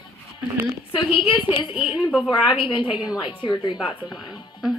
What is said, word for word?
Mm-hmm. So he gets his eaten before I've even taken like two or three bites of mine. Mm-hmm.